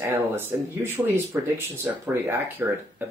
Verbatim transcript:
analyst, and usually his predictions are pretty accurate